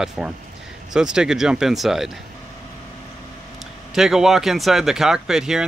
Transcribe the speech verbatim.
platform. So let's take a jump inside. Take a walk inside the cockpit here.